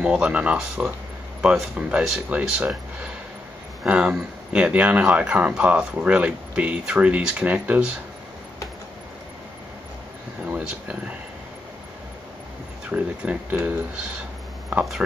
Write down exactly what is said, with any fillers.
more than enough for both of them basically. So um, yeah, the only high current path will really be through these connectors. And where's it going? Through the connectors, up through